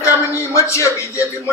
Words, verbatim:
Камені мочеві, де ти